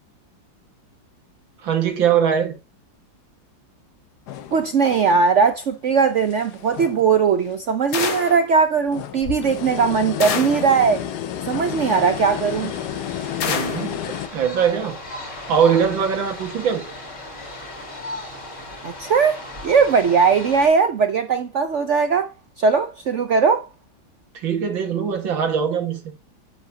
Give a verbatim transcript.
हाँ जी, क्या हो रहा है? कुछ नहीं यार, आज छुट्टी का दिन है। बहुत ही बोर हो रही हूँ, समझ नहीं आ रहा क्या करूँ। टीवी देखने का मन कर नहीं रहा है। समझ नहीं आ रहा क्या करूँ। ऐसा है क्या? और रिडल्स वगैरह मैं पूछूं क्या? अच्छा, ये बढ़िया आइडिया है यार, बढ़िया टाइम पास हो जाएगा। चलो शुरू करो। ठीक है, देख लो, वैसे हार जाओगे आप मुझसे।